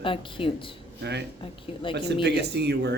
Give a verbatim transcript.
Acute. Right. Acute. Like What's the biggest thing you worry